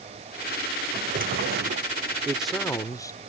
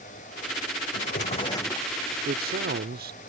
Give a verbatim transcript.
It sounds